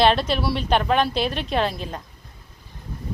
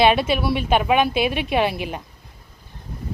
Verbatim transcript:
ಎರಡು ತೆಲುಗು ಬಿಲ್ ತರಬೇಡ ಅಂತ ಇದ್ರೆ ಕೇಳಂಗಿಲ್ಲ.